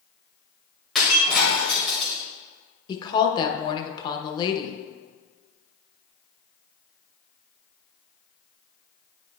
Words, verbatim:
He called that morning upon the lady.